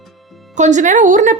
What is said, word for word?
கொஞ்ச நேரம் ஊர்ன